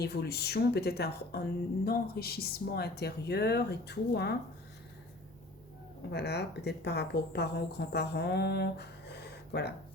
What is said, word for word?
évolution, peut-être un, un enrichissement intérieur et tout, hein. Voilà, peut-être par rapport aux parents, aux grands-parents, voilà.